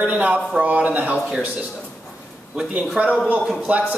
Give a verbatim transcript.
ferreting out fraud in the healthcare system. With the incredible complexity